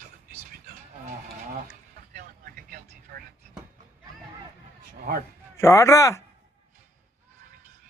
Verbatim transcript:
Something needs to be done. Uh-huh. I'm feeling like a guilty verdict. Short. Short ra.